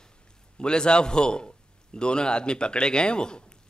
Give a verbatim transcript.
बोले साहब वो दोनों आदमी पकड़े गए हैं, वो